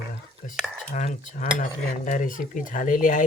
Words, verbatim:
कशी छान छान आपली अंडा रेसिपी झालेली आहे.